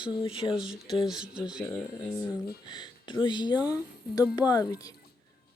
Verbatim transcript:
Сейчас друзья добавить